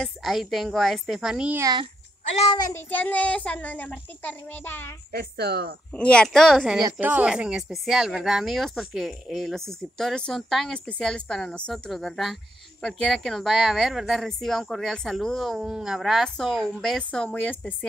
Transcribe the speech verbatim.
Ahí tengo a Estefanía. Hola, bendiciones a doña Martita Rivera. Eso. Y a todos en y especial. A todos en especial, ¿verdad, amigos? Porque eh, los suscriptores son tan especiales para nosotros, ¿verdad? Cualquiera que nos vaya a ver, ¿verdad? Reciba un cordial saludo, un abrazo, un beso muy especial.